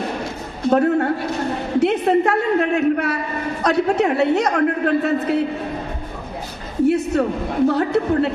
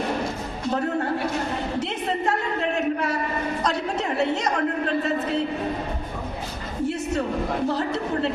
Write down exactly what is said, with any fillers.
भनौँ न देश सञ्चालन गरिरहेका अधिपतिहरूलाई यही अनुरोध गर्न चाहन्छु कि यस्तो महत्त्वपूर्ण